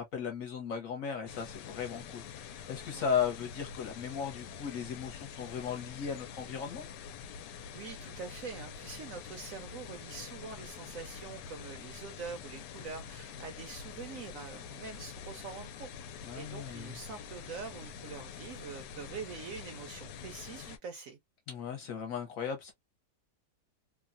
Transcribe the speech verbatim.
rappelle la maison de ma grand-mère et ça c'est vraiment cool. Est-ce que ça veut dire que la mémoire du coup et les émotions sont vraiment liées à notre environnement? Oui, tout à fait, hein. Tu sais, notre cerveau relie souvent les sensations comme les odeurs ou les couleurs à des souvenirs, hein, même sans qu'on s'en rende compte. Et donc, une Ah, simple odeur ou une couleur vive euh, peut réveiller une émotion précise du passé. ouais, c'est vraiment incroyable.